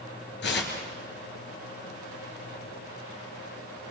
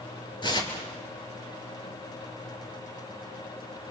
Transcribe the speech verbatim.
(no speech)